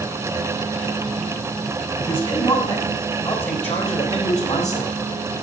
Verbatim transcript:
If you still want that, I'll take charge of the Hendricks myself.